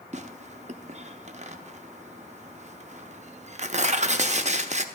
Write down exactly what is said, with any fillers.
(no speech)